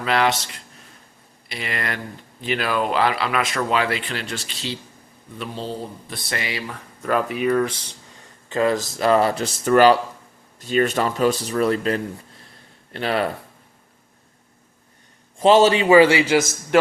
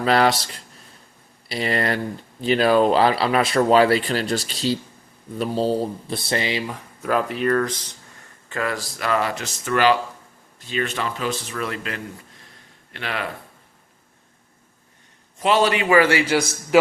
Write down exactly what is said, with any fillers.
mask, and you know, I'm not sure why they couldn't just keep the mold the same throughout the years, because uh, just throughout the years, Don Post has really been in a quality where they just don't